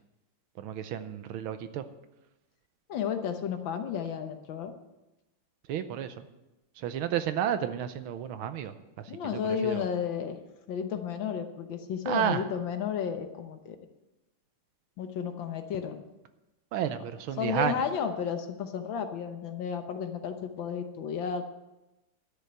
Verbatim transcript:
por más que sean re loquitos. Ah, igual te hace una familia ahí adentro, ¿eh? Sí, por eso. O sea, si no te hacen nada, terminás siendo buenos amigos. Así que No, yo yo digo la prefiero. de delitos menores, porque si hicieron delitos Ah, menores, es como que muchos no cometieron. bueno, pero son Son diez diez años. años, pero se pasan rápido, ¿entendés? Aparte en la cárcel podés estudiar,